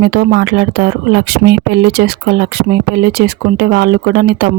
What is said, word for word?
మీతో మాట్లాడతారు. లక్ష్మి పెళ్లి చేసుకో లక్ష్మి, పెళ్లి చేసుకుంటే వాళ్ళు కూడా నీ తమ్ముడు